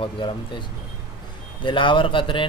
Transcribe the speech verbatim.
बहुत गर्म थे इसलिए। दिलावर कतरे